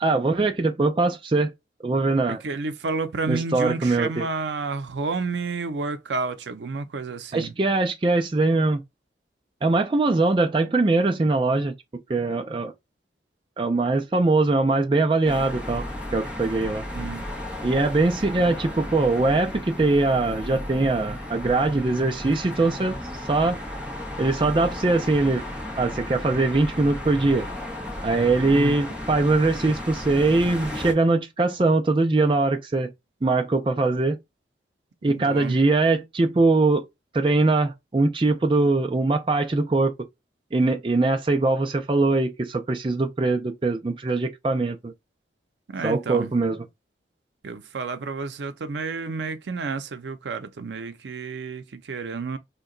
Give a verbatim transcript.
Ah, eu vou ver aqui depois, eu passo pra você. Eu vou ver na, Porque ele falou pra no mim de um histórico que meu aqui. chama Home Workout, alguma coisa Acho assim. que é, acho que é esse daí mesmo. É o mais famosão, deve estar em primeiro, assim, na loja, tipo, porque é, é, é o mais famoso, é o mais bem avaliado e tal, que é o que eu peguei lá. E é bem, si- é tipo, pô, o app que tem a, já tem a, a grade de exercício, então você só, ele só dá pra você, assim, ele, ah, você quer fazer vinte minutos por dia. Aí ele faz o exercício pra você e chega a notificação todo dia na hora que você marcou pra fazer. E cada Pô, dia é tipo, treina um tipo do, uma parte do corpo. E, ne- e nessa, igual você falou aí, que só precisa do, pre, do peso, não precisa de equipamento, é, só o então. corpo mesmo. Eu vou falar pra você, eu tô meio, meio que nessa, viu, cara? Tô meio que, que querendo.